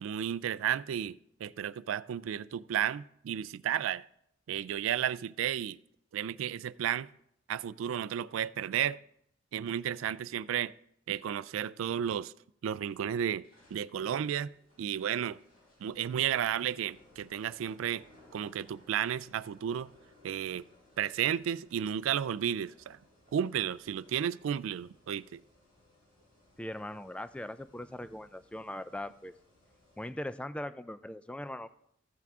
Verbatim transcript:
muy interesante y espero que puedas cumplir tu plan y visitarla. Eh, yo ya la visité y créeme que ese plan a futuro no te lo puedes perder. Es muy interesante siempre eh, conocer todos los, los rincones de, de Colombia y bueno, mu- es muy agradable que, que tengas siempre como que tus planes a futuro eh, presentes y nunca los olvides. O sea, cúmplelos. Si lo tienes, cúmplelo. ¿Oíste? Sí, hermano, gracias, gracias por esa recomendación, la verdad, pues muy interesante la conversación, hermano.